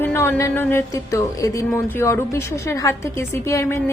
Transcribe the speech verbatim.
বিভিন্ন অন্যান্য নেতৃত্ব এদিন মন্ত্রী অরূপ বিশ্বাসের হাত থেকে সিপিআইএম এর